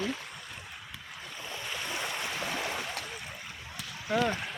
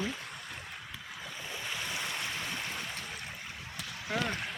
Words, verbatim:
হ্যাঁ